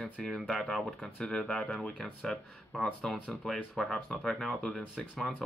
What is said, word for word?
in that I would consider that, and we can set milestones in place, perhaps not right now, within six months